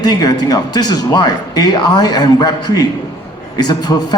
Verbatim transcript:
think anything else. This is why A I and Web three is a perfect